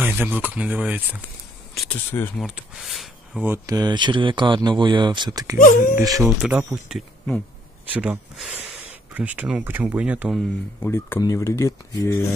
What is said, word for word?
Ай, забыл, как называется. Что-то с морта. Вот, э, червяка одного я все-таки решил туда пустить. Ну, сюда. В принципе, ну, почему бы и нет, он улиткам не вредит. И